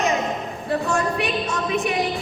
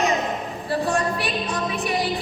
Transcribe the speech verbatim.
The conflict officially